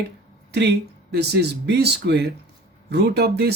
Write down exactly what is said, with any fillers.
three, this is b square, root of this